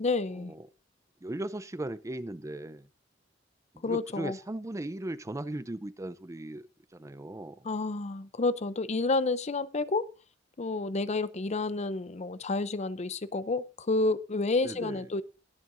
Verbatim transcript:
네. 어 열여섯 시간을 깨 있는데 무려 그중에 그러죠. 삼분의 일 을 전화기를 들고 있다는 소리잖아요. 아 그렇죠. 또 일하는 시간 빼고 또 내가 이렇게 일하는 뭐 자유 시간도 있을 거고 그 외의 시간에 또 네네.